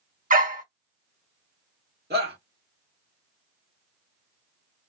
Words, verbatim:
Ah!